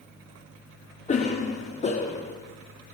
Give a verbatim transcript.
(no speech)